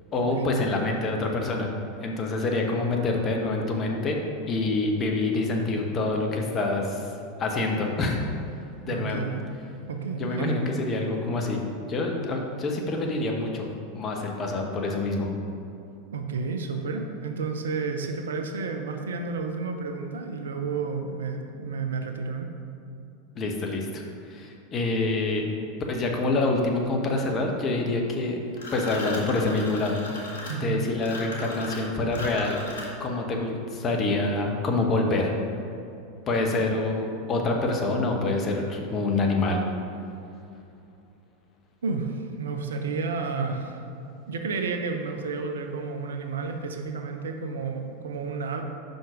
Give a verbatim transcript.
o pues en la mente de otra persona. Entonces sería como meterte de nuevo en tu mente y vivir y sentir todo lo que estás haciendo de Ok, nuevo. ok, Yo me imagino que sería algo como así. Yo, yo sí preferiría mucho más el pasado por eso mismo. ok, súper. Entonces, si te parece, vas tirando la última pregunta y luego me, me, me retiro, ¿eh? Listo, listo. Eh, pues ya como la última, como para cerrar, yo diría que, pues hablando por ese mismo lado, de si la reencarnación fuera real, ¿cómo te gustaría como volver? Puede ser o- otra persona o puede ser un animal. Uf, me gustaría, yo creería que me gustaría volver como un animal, específicamente como, como un ave.